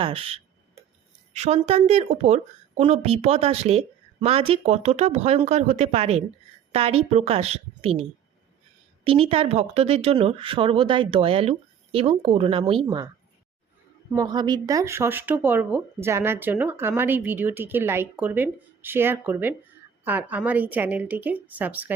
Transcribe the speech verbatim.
দাস। সন্তানদের ওপর কোনো বিপদ আসলে মা যে কতটা ভয়ঙ্কর হতে পারেন তারই প্রকাশ তিনি। তিনি তার ভক্তদের জন্য সর্বদাই দয়ালু এবং করুণাময়ী মা। মহাবিদ্যার ষষ্ঠ পর্ব জানার জন্য আমার এই ভিডিওটিকে লাইক করবেন, শেয়ার করবেন আর আমার এই চ্যানেলটিকে সাবস্ক্রাইব